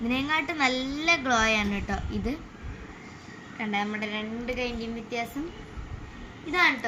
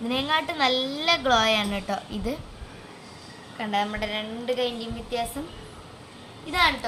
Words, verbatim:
ഇതിനെങ്ങാട്ട് നല്ല ഗ്ലോ ആണ് കേട്ടോ ഇത്. കണ്ട നമ്മുടെ രണ്ട് കൈൻ്റെയും വ്യത്യാസം ഇതാണ് കേട്ടോ.